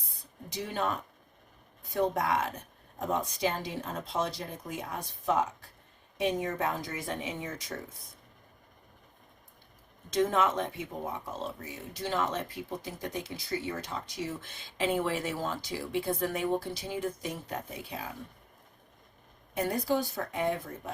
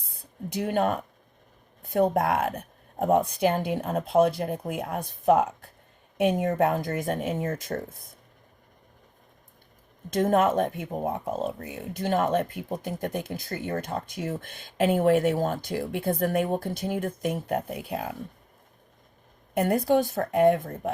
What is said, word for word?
please do not feel bad about standing unapologetically as fuck in your boundaries and in your truth. Do not let people walk all over you. Do not let people think that they can treat you or talk to you any way they want to, because then they will continue to think that they can. And this goes for everybody.